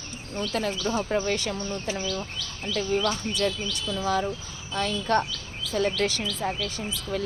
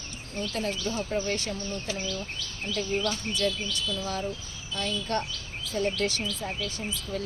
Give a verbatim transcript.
నూతన గృహప్రవేశము, నూతన వివా అంటే వివాహం జరిపించుకున్న వారు ఇంకా సెలబ్రేషన్స్ అకేషన్స్కి వెళ్ళి